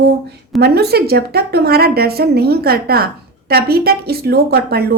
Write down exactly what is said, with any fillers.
मनुष्य जब तक तुम्हारा दर्शन नहीं करता तभी तक इस लोक और परलोक